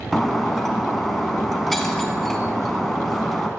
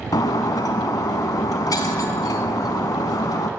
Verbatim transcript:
(no speech)